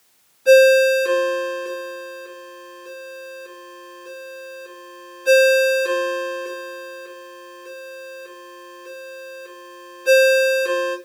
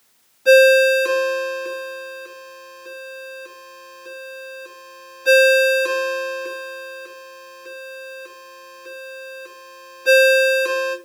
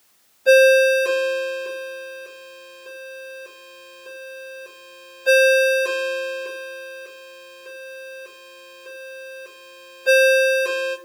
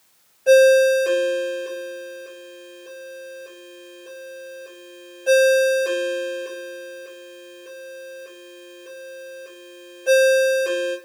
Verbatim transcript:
(no speech)